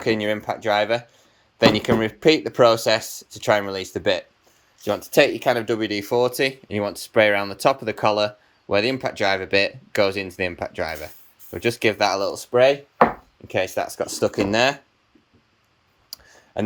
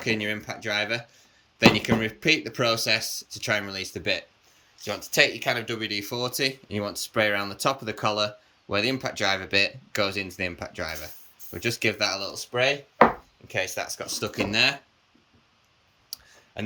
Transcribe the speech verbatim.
in your impact driver, then you can repeat the process to try and release the bit. So you want to take your can of W D forty and you want to spray around the top of the collar where the impact driver bit goes into the impact driver. So just give that a little spray in case that's got stuck in there.